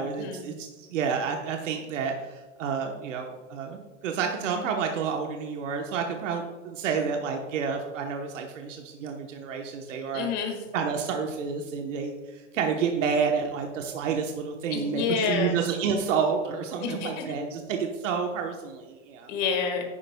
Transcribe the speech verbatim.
It's Mhm. it's yeah, I I think that, uh, you know, uh 'cause I could tell I'm probably, like, a little older than you are, so I could prob say that, like, yeah, I noticed, like, friendships with younger generations, they are Mhm. kinda surface, and they kinda get mad at, like, the slightest little thing they perceive as an Yes. insult or something like that, just take it so personally, yeah. Yeah.